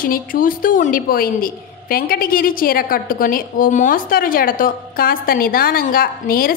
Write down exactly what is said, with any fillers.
చూస్తూ ఉండిపోయింది. వెంకటగిరి చీర కట్టుకొని ఓ మోస్తరు జడతో కాస్త నిదానంగా నీరస